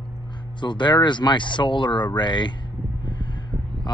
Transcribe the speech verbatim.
So there is my solar array.